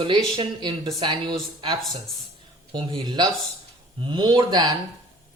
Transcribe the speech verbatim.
consolation in Bassanio's absence, whom he loves more than